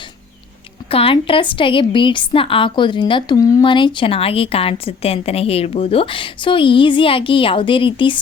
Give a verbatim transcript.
ಕಾಂಟ್ರಾಸ್ಟಾಗಿ ಬೀಡ್ಸ್ನ ಹಾಕೋದ್ರಿಂದ ತುಂಬಾ ಚೆನ್ನಾಗಿ ಕಾಣಿಸುತ್ತೆ ಅಂತಲೇ ಹೇಳ್ಬೋದು. ಸೊ ಈಸಿಯಾಗಿ ಯಾವುದೇ ರೀತಿ